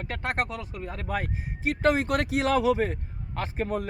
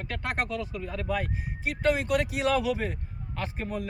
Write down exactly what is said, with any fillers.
একটা টাকা খরচ করবি। আরে ভাই কিপটামি করে কি লাভ হবে? আজকে মরলে